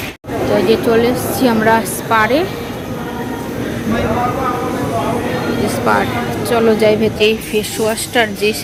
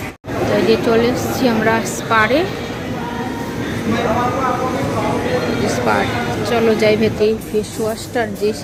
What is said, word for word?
তো এই যে চলে এসেছি আমরা স্পারে, স্পার। চলো যাই ভেতরে। এই ফেস ওয়াশটার যে